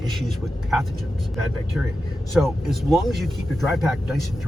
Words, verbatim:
issues with pathogens, bad bacteria. So as long as you keep your dry pack nice and dry,